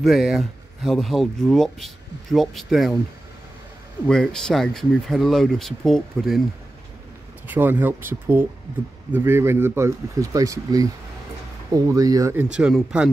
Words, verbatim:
there, how the hull drops drops down where it sags, and we've had a load of support put in to try and help support the, the rear end of the boat, because basically all the uh, internal panels